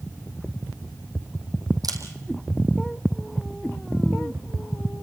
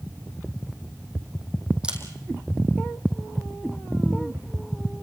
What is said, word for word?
(no speech)